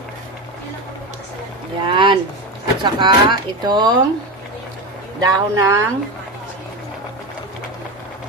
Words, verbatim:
Yan. At saka itong dahon ng